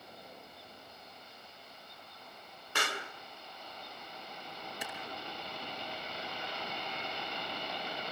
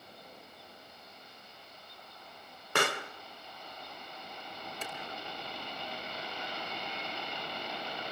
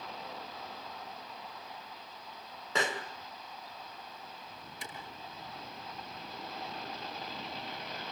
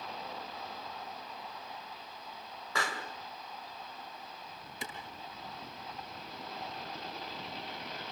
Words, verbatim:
(no speech)